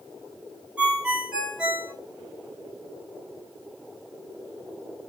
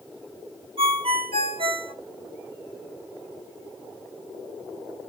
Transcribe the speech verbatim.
(no speech)